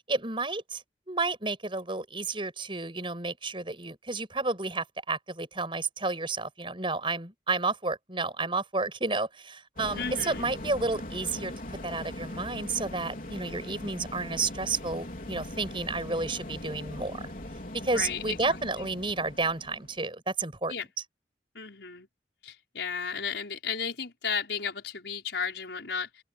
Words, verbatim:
It might might make it a little easier to, you know, make sure that you 'cause you probably have to actively tell my tell yourself, you know, "No, I'm I'm off work. No, I'm off work," you know? Um, and so it might be a little easier to put that out of your mind so that, you know, your evenings aren't as stressful, you know, thinking, "I really should be doing more." Because Right, we exactly. definitely need our downtime too. That's Yeah. important. Mhm. Yeah, and I and b and I think that being able to recharge and whatnot